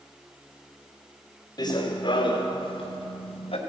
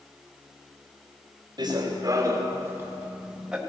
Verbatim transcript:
Esatto, tra l'altro